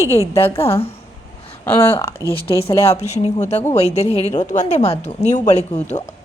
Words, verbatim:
ಹೀಗೆ ಇದ್ದಾಗ ಎಷ್ಟೇ ಸಲ ಆಪ್ರೇಷನಿಗೆ ಹೋದಾಗ ವೈದ್ಯರು ಹೇಳಿರೋದು ಒಂದೇ ಮಾತು, ನೀವು ಬಳಕುವುದು